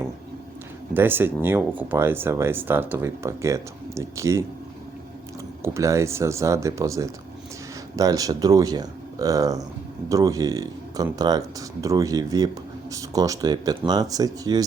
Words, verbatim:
десять днів окупається весь стартовий пакет, який купляється за депозит. Далі, друге, е, другий контракт, другий віп коштує п'ятнадцять ю ес ді.